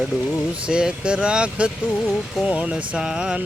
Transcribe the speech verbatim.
ડુસેક રાખતું કોણ સાન